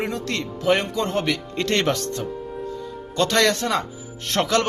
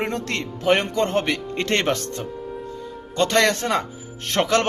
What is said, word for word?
পরিণতি ভয়ঙ্কর হবে, এটাই বাস্তব। কথাই আছে না, সকাল